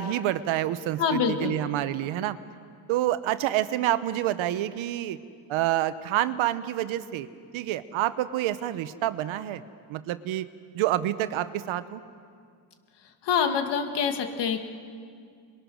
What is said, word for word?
ही बढ़ता है उस हाँ, संस्कृति के बिल्कुल। लिए हमारे लिए, है ना? तो अच्छा ऐसे में आप मुझे बताइए कि अ, खान-पान की वजह से, ठीक है, आपका कोई ऐसा रिश्ता बना है? मतलब कि जो अभी तक आपके साथ हो? हाँ, मतलब कह सकते हैं